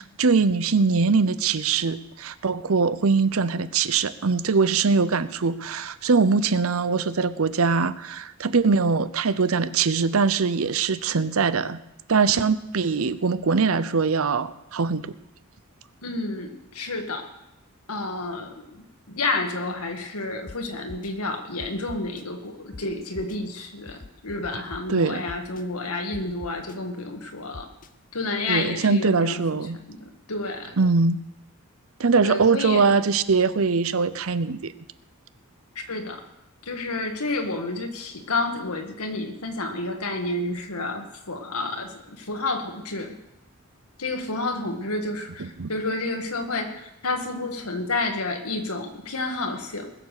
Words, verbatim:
就业女性年龄的歧视，包括婚姻状态的歧视。嗯，这个我也是深有感触。虽然我目前呢，我所在的国家它并没有太多这样的歧视，但是也是存在的。但是相比我们国内来说要好很多。嗯，是的，呃，亚洲还是父权比较严重的一个国，这这个地区，日本、韩国对呀、中国呀、印度啊，就更不用说了。东南亚对，也是相对一个比较父来说，权的，对，嗯，相对来说对，欧洲啊所以这些会稍微开明一点。是的，就是这我们就提刚我跟你分享的一个概念就是符呃符号统治。这个符号统治就是就是说这个社会它似乎存在着一种偏好性，